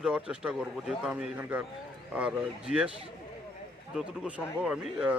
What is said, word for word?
যাওয়ার চেষ্টা করব, যেহেতু আমি এখানকার আর জিএস, যতটুকু সম্ভব আমি